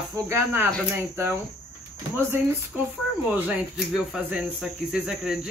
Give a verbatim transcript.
afogar nada, né? Então, o mozinho se conformou, gente, de ver eu fazendo isso aqui. Vocês acreditam?